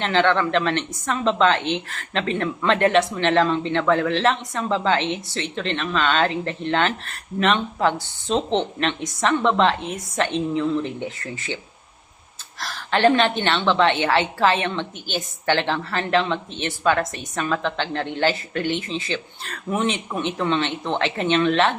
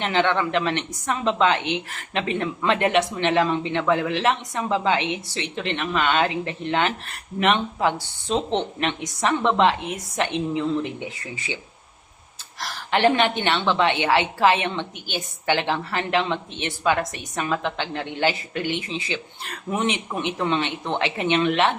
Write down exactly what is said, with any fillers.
na nararamdaman ng isang babae na madalas mo na lamang binabalewala lang isang babae, so ito rin ang maaaring dahilan ng pagsuko ng isang babae sa inyong relationship. Alam natin na ang babae ay kayang magtiis, talagang handang magtiis para sa isang matatag na relationship. Ngunit kung itong mga ito ay kanyang lagi